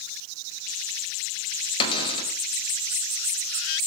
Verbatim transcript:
(no speech)